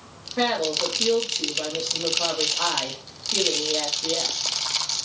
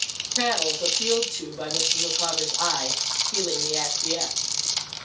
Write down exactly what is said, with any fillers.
Prattled appealed to by Missus McCarver's eye, feeling the acquiesced.